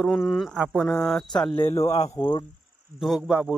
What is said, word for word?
आपण चाललेलो आहोत ढोक बाबूळ